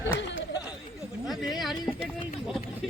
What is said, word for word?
બે હારી વિકેટ રહી ગઈ